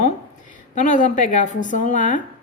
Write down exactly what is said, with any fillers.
Então, nós vamos pegar a função lá